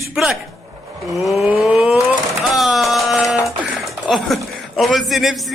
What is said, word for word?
Bırak. Oo, aa. Ama sen hepsini